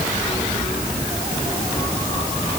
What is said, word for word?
(no speech)